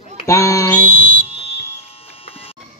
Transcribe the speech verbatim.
Bye.